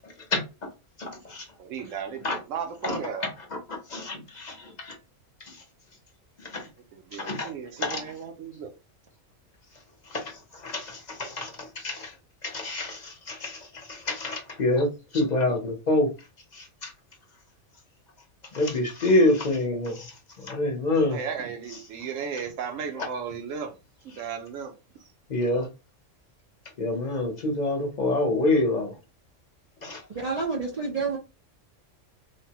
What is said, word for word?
Đi ra lên ba cái con này. Thì sẽ nghe nó đi được. Here, two thousand four. That be still clean. Hey, look. Hey, I got these. You there? Stop making all these little. two thousand little. Yeah. Yeah, man. two thousand four. I was way off. Yeah, I went to sleep there.